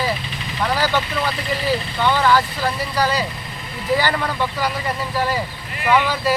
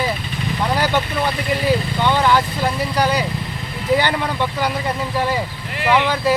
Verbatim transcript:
మనమే భక్తుల వద్దకు వెళ్ళి స్వామివారి ఆశీస్సులు అందించాలి. ఈ జయాన్ని మనం భక్తులందరికీ అందించాలి. స్వామివారి